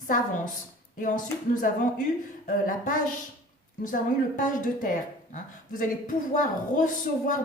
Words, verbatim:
s'avance. Et ensuite, nous avons eu euh, la page, nous avons eu le page de terre. Hein. Vous allez pouvoir recevoir